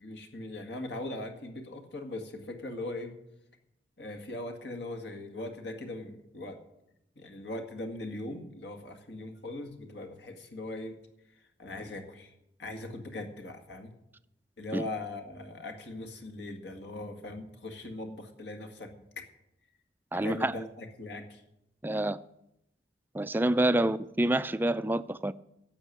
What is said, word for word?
مش م- يعني انا متعود على اكل البيت اكتر، بس الفكره اللي هو ايه، آه، في اوقات كده اللي هو زي الوقت ده كده من الوقت، يعني الوقت ده من اليوم اللي هو في اخر اليوم خالص بتبقى بتحس اللي هو ايه، انا عايز اكل، عايز اكل بجد بقى، فاهم؟ اللي هو اكل نص الليل ده اللي هو فاهم، تخش المطبخ تلاقي نفسك على بتعمل المحل. بقى اكل اكل. آه. ويا سلام بقى لو في محشي بقى في المطبخ، ولا